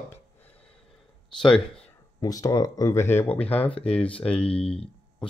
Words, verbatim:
So we'll start over here. What we have is a, we'll